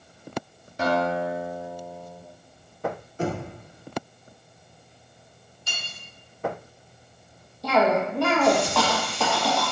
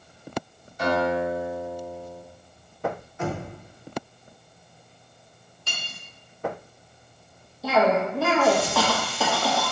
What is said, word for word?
No, no.